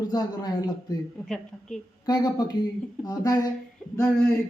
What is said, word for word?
जागा राहायला लागते. काय गप्पा की दहाव्या दहाव्या